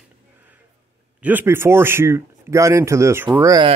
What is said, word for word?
Just before she got into this wreck,